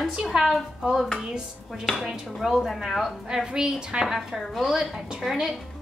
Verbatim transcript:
Once you have all of these, we're just going to roll them out. Every time after I roll it, I turn it